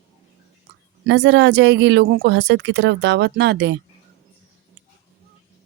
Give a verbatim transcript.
नजर आ जाएगी, लोगों को हसद की तरफ दावत ना दें।